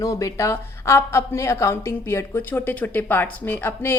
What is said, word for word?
no बेटा, आप अपने अकाउंटिंग पीरियड को छोटे छोटे पार्ट्स में, अपने